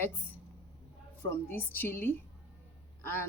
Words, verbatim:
from this chili, and